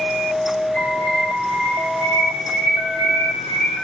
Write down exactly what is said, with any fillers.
(no speech)